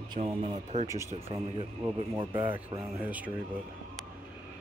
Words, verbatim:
gentleman I purchased it from to get a little bit more background history, but